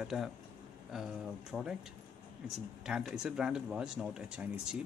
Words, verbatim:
Tata uh, product. It's a it's a branded watch, not a Chinese cheap.